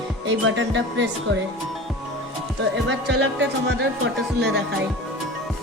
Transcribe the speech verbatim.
এই বাটনটা প্রেস করে। তো এবার চলো একটা তোমাদের ফটো তুলে দেখাই।